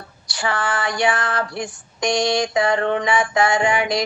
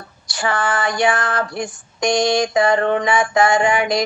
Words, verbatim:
छायाभिस्ते तरुणतरणि